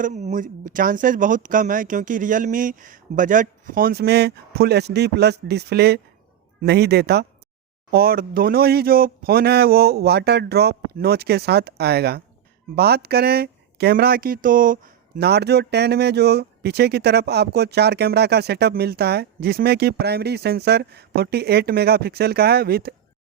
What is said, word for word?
Chances बहुत कम है, क्योंकि रियलमी बजट फ़ोन्स में full H D plus display नहीं देता और दोनों ही जो फ़ोन है वो वाटर ड्रॉप नोच के साथ आएगा। बात करें कैमरा की तो नार्जो टेन में जो पीछे की तरफ आपको चार कैमरा का सेटअप मिलता है, जिसमें कि प्राइमरी सेंसर अड़तालीस मेगापिक्सल का है विथ